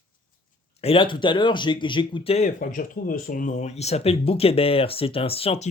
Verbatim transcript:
Et là, tout à l'heure, j'éc j'écoutais, il faudra que je retrouve son nom, il s'appelle Boukébert, c'est un scientifique